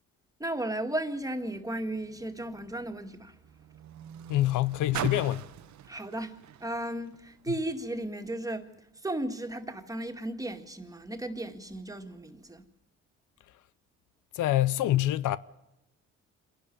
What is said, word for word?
那我来问一下你关于一些《甄嬛传》的问题吧。嗯，好，可以随便问。好的，嗯，第一集里面就是宋芝她打翻了一盘点心嘛，那个点心叫什么名字？在宋之打